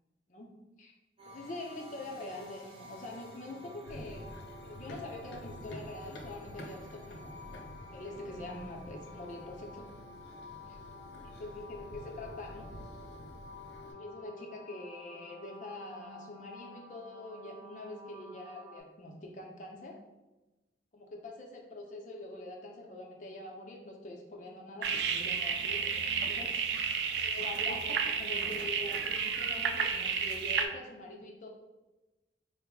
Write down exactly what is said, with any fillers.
¿no? Es de una historia real de niño. O sea, me, me gustó porque yo no sabía que era una historia real, solamente había visto como el este que se llama, pues, Morir Perfecto. Y pues dije, ¿de qué se trata, no? Y es una chica que deja a su marido y todo, ya, una vez que ya le diagnostican cáncer, como que pasa ese proceso y luego le da cáncer, obviamente ella va a morir, no estoy spoileando nada porque no tengo la película. Pero habla como que al principio no, que como que le deja a su marido y todo